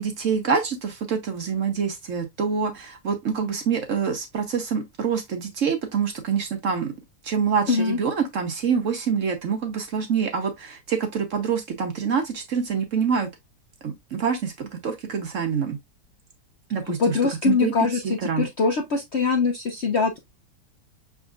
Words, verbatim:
детей и гаджетов, вот этого взаимодействия, то вот, ну, как бы с, э, с процессом роста детей, потому что, конечно, там, чем младше Мгм. ребенок, там семь-восемь лет, ему как бы сложнее. А вот те, которые подростки, там тринадцать-четырнадцать, они понимают э, важность подготовки к экзаменам. Допустим, что Подростки, мне каким-то кажется, репетиторам. теперь тоже постоянно все сидят